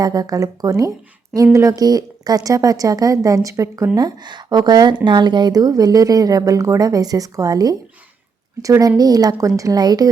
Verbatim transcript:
బాగా కలుపుకొని ఇందులోకి కచ్చా పచ్చాగా దంచి పెట్టుకున్న ఒక నాలుగైదు వెల్లుల్లి రెబ్బలు కూడా వేసేసుకోవాలి. చూడండి ఇలా కొంచెం లైట్గా